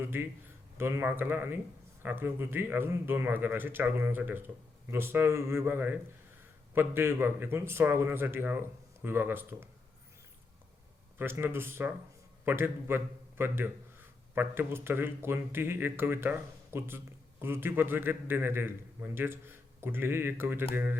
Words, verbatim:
कृती दोन मार्काला आणि आकलन कृती अजून दोन मार्काला असे चार गुणांसाठी असतो. दुसरा विभाग आहे पद्य विभाग, एकूण सोळा गुणांसाठी हा विभाग असतो. प्रश्न दुसरा, पठित पद्य पाठ्यपुस्तकातील कोणतीही एक कविता कृतीपत्रिकेत देण्यात येईल. म्हणजेच कुठलीही एक कविता देण्यात